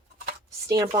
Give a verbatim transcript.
stamp